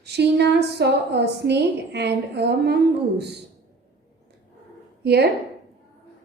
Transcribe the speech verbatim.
Sheena saw a snake and a mongoose. Here